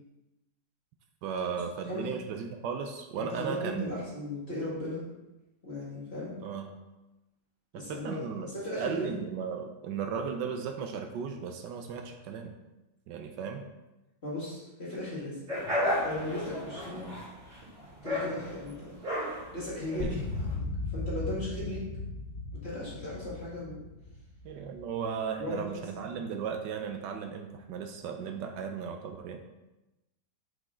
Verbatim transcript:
ف... فالدنيا مش لذيذة خالص، وانا انا كان. احسن واتقي ربنا، ويعني فاهم. اه. بس كان بس في الاخر قال لي ان ما... ان الراجل ده بالذات ما شاركوش، بس انا ما سمعتش الكلام، يعني فاهم. ما بص، هي في الاخر رزق، فلو رزقك مش هنا كده كده يعني انت رزقك هيجي لك. فانت لو ده مش خير ليك، ما تقلقش هتلاقي حصل حاجه و... يعني هو احنا لو الواحد مش بس. هنتعلم دلوقتي يعني هنتعلم امتى؟ احنا لسه بنبدأ حياتنا يعتبر يعني.